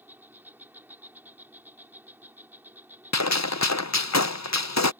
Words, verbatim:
(no speech)